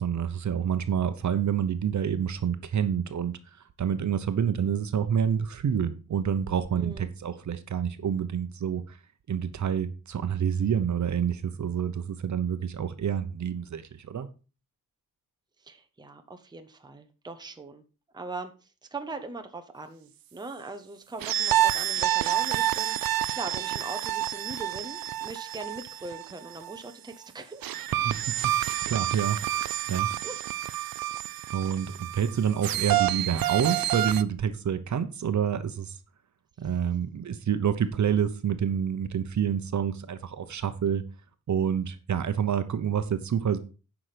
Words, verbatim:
Sondern das ist ja auch manchmal, vor allem wenn man die Lieder eben schon kennt und damit irgendwas verbindet, dann ist es ja auch mehr ein Gefühl. Und dann braucht man den Mhm. Text auch vielleicht gar nicht unbedingt so im Detail zu analysieren oder Ähnliches. Also das ist ja dann wirklich auch eher nebensächlich, oder? Ja, auf jeden Fall, doch schon. Aber es kommt halt immer drauf an, ne? Also, es kommt auch immer drauf an, in welcher Laune ich bin. Klar, wenn ich im Auto sitze und müde bin, möchte ich gerne mitgrölen können und dann muss ich auch die Texte können. Klar, ja. Ja. Und wählst du dann auch eher die Lieder aus, bei denen du die Texte kannst, oder ist es, ähm, ist die, läuft die Playlist mit den, mit den vielen Songs einfach auf Shuffle und ja, einfach mal gucken, was der Zufall